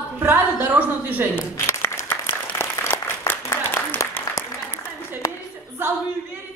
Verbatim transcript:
правил дорожного движения. Ребята, вы сами себя верите, зал вы верите.